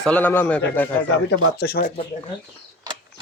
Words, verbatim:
চলেন আমরা মেপে দেখাই। গাভীটা বাচ্চা সহ একবার দেখাই।